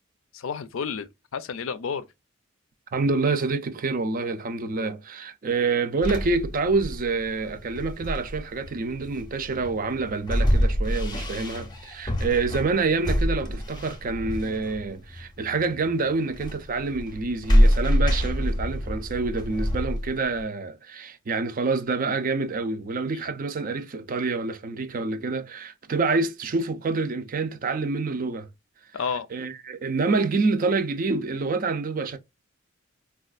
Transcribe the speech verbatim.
صباح الفل حسن، ايه الاخبار؟ الحمد لله يا صديقي، بخير والله الحمد لله. أه بقول لك ايه، كنت عاوز أه اكلمك كده على شويه حاجات اليومين دول منتشره وعامله بلبله كده شويه ومش فاهمها. أه زمان ايامنا كده لو تفتكر كان أه الحاجه الجامده قوي انك انت تتعلم انجليزي. يا سلام بقى الشباب اللي بيتعلم فرنساوي ده بالنسبه لهم كده، يعني خلاص ده بقى جامد قوي. ولو ليك حد مثلا قريب في ايطاليا ولا في امريكا ولا كده، بتبقى عايز تشوفه بقدر الامكان تتعلم منه اللغه. اه. أه انما الجيل اللي طالع جديد اللغات عنده بقى